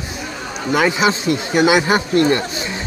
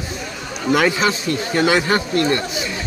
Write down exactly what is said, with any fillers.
nine past three, yeah, nine past three minutes.